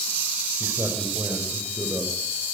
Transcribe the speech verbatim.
He's not been playing too good.